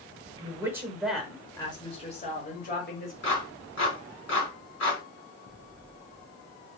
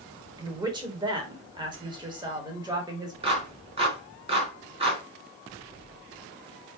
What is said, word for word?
And which of them? Asked Mistress Alden, dropping his...